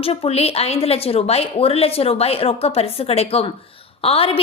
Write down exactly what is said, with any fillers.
ஒன்று புள்ளி ஐந்து லட்சம் ரூபாய் ஒரு லட்சம் ரூபாய் ரொக்க பரிசு கிடைக்கும். ஆர்பி